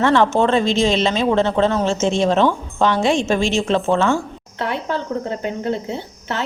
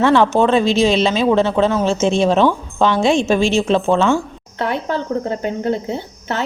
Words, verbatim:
நான் போடுற வீடியோ எல்லாமே உடனுக்குடன் உங்களுக்கு தெரிய வரும். வாங்க இப்போ வீடியோக்குள்ளே போகலாம். தாய்ப்பால் கொடுக்குற பெண்களுக்கு தாய்